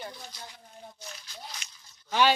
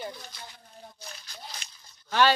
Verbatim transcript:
हाय